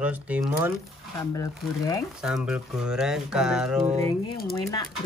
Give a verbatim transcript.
Terus timun, sambal goreng, sambal goreng karo gorengnya enak.